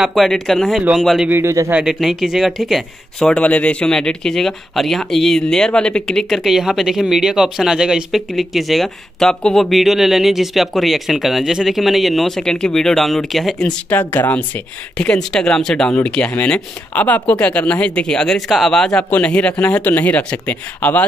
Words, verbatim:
आपको एडिट करना है, लॉन्ग वाली वीडियो जैसा एडिट नहीं कीजिएगा, ठीक है, शॉर्ट वाले रेशियो में एडिट कीजिएगा। और यहाँ ये लेयर वाले पे क्लिक करके यहाँ पे देखिए मीडिया का ऑप्शन आ जाएगा, इस पर क्लिक कीजिएगा तो आपको वो वीडियो ले लेनी है जिस पे आपको रिएक्शन करना है। जैसे देखिए मैंने ये नौ सेकंड की वीडियो डाउनलोड किया है इंस्टाग्राम से, ठीक है, इंस्टाग्राम से डाउनलोड किया है मैंने। अब आपको क्या करना है, देखिए अगर इसका आवाज़ आपको नहीं रखना है तो नहीं रख सकते, आवाज़